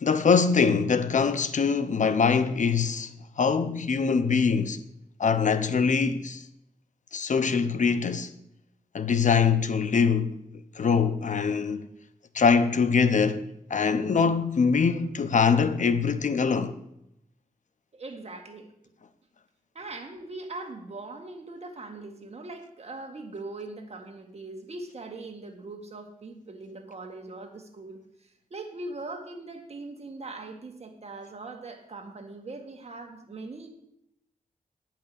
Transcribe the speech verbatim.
The first thing that comes to my mind is how human beings are naturally social creatures, uh, designed to live, grow, and thrive together, and not meant to handle everything alone. Exactly. And we are born into the families, you know, like uh, we grow in the communities, we study in the groups of people in the college or the school, like we work in the teams in the I T sectors or the company where we have many